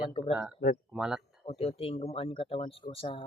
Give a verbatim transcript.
Yan, kubra. Kumalat. Unti-unti gumaan yung katawan ko sa